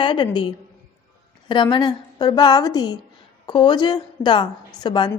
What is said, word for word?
ਹੈ ਡੰਡੀ। ਰਮਨ ਪ੍ਰਭਾਵ ਦੀ ਖੋਜ ਦਾ ਸੰਬੰਧ